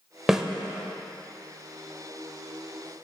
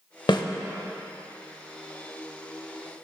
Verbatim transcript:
(no speech)